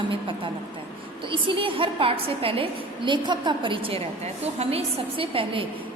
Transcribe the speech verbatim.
हमें पता लगता है। तो इसीलिए हर पाठ से पहले लेखक का परिचय रहता है। तो हमें सबसे पहले